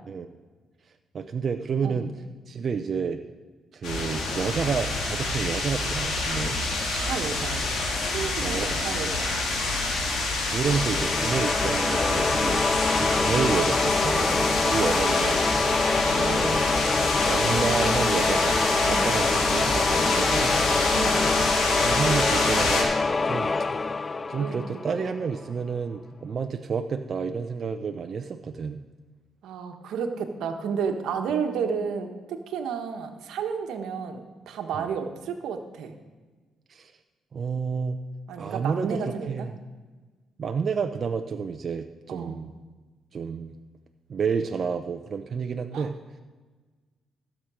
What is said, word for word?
네. 아 근데 그러면은 어. 집에 이제 그 여자가 가족 중에 여자가 들어가시면 다 여자예요. 네, 다 여자. 그러면서 이제 부모를 좋아하시면 저희 여자친구가 우리 여자친구가 엄마는 여자고 아빠는 남자친구가 좀 그래도 딸이 한 명 있으면은 엄마한테 좋았겠다 이런 생각을 많이 했었거든. 아, 그렇겠다. 근데 아들들은 특히나 삼형제면 다 말이 없을 것 같아. 어, 아니, 그러니까 아무래도 막내가 좀 있다? 그렇게 막내가 그나마 조금 이제 좀, 어. 좀 매일 전화하고 그런 편이긴 한데,